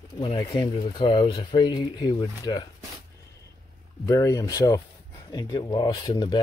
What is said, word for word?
when I came to the car. I was afraid he, he would uh, bury himself and get lost in the back.